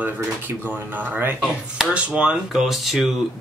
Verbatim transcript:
If we're gonna keep going or not, alright? Oh, first one goes to